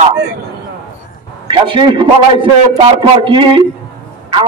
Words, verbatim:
fascist ফলাইছে, তারপর কি